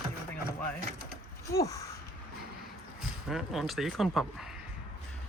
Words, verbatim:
Anything on the way. Right, onto the aircon pump.